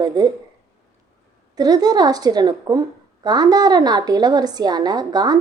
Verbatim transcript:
திருதராஷ்டிரனுக்கும் காந்தார நாட்டு இளவரசியான காந்த